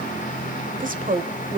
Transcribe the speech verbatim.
This pope